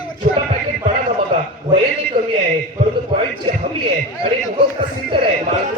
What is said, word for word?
छोटा पॅकेट बाळा बाबा वयाने कमी आहे परंतु पॉईंटची हमी आहे आणि उपभोक्ता सिंटर आहे.